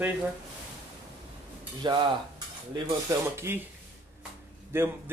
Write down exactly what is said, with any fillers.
Fez, né? Já levantamos aqui. Deu,